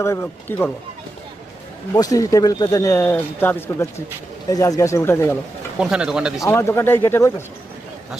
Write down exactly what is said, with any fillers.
কি করবো, বসছি টেবিল পেতে নিয়ে চা বিস্কুট খাচ্ছি। এই যে আজকে এসে উঠে গেল। কোনখানে দোকানটা দিচ্ছি? আমার দোকানটা এই গেটের ওই পাশে।